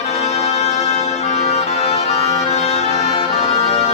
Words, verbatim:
(no speech)